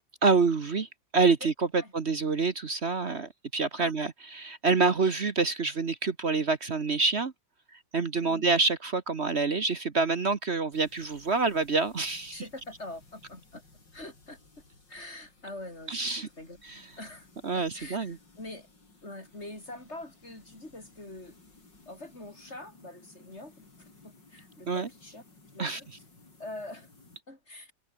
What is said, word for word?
Ah oui, oui, oui. Elle était complètement désolée, tout ça, heu et puis après elle m'a elle m'a revue parce que je venais que pour les vaccins de mes chiens. Elle me demandait à chaque fois comment elle allait. J'ai fait: «Bah, maintenant qu'on vient plus vous voir, elle va bien». Ah ouais, non, c'est c'est très grave. Ouais, c'est dingue. Mais ouais, mais ça me parle ce que tu dis parce qu'en fait mon chat, bah, le senior, le Ouais. papy chat, je l'appelle, heu